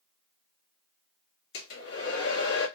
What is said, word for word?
(no speech)